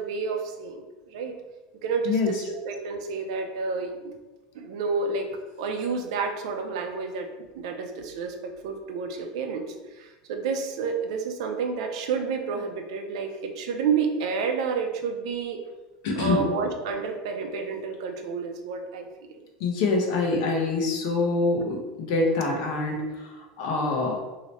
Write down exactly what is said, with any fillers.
way of saying, right? You cannot just Yes. disrespect and say that uh, no, like, or use that sort of language that that is disrespectful towards your parents. So this uh, this is something that should be prohibited. Like, it shouldn't be aired, or it should be uh, watched under par- parental control, is what I feel. Yes, I I so get that, and uh